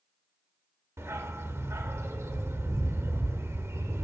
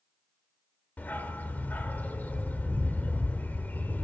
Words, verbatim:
(no speech)